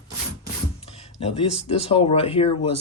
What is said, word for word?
Now this, this hole right here was